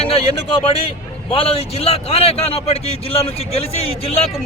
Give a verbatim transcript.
ఎన్నుకోబడి వాళ్ళని జిల్లా కానే కానప్పటికీ జిల్లా నుంచి గెలిచి ఈ జిల్లాకు